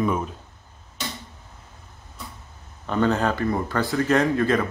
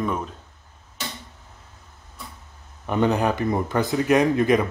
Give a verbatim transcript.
mode. I'm in a happy mood. Press it again, you'll get a